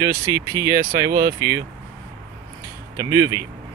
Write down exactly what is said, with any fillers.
Go see P S I Love You, the movie.